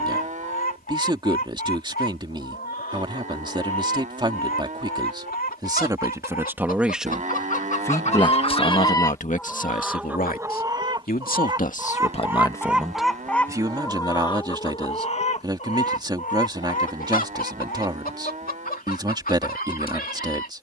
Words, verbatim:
Be so good as to explain to me how it happens that an estate founded by Quakers is celebrated for its toleration. Freed blacks are not allowed to exercise civil rights. You insult us, replied my informant. If you imagine that our legislators could have committed so gross an act of injustice and intolerance, it's much better in the United States.